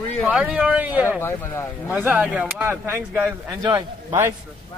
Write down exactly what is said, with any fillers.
Party हो रही है भाई, मजा आ गया मजा आ गया वाह थैंक्स गाइस एंजॉय बाय।